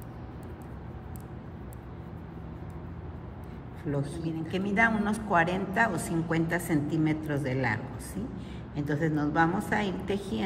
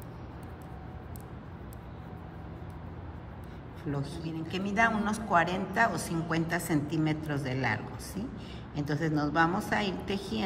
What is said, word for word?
Flojito. Miren, que mida unos cuarenta o cincuenta centímetros de largo, ¿sí? Entonces nos vamos a ir tejiendo.